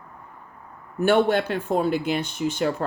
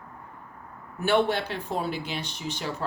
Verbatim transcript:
No weapon formed against you shall prosper.